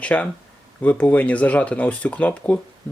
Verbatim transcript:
ви повинні зажати на ось цю кнопку